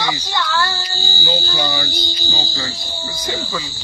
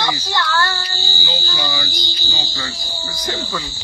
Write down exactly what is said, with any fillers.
No plants, no plants. It's simple.